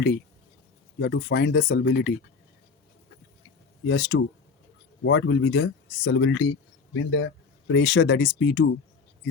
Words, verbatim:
You have to find the solubility. S two. What will be the solubility when the pressure, that is P two,